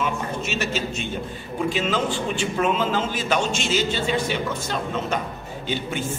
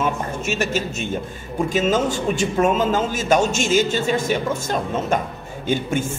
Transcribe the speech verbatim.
A partir daquele dia, porque não, o diploma não lhe dá o direito de exercer a profissão, não dá. Ele precisa